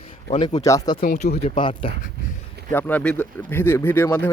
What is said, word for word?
অনেক উঁচু, আস্তে আস্তে উঁচু হচ্ছে পাহাড়টা, কি আপনারা ভিডিওর মাধ্যমে